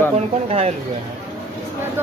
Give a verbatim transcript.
कौन कौन घायल हुए हैं?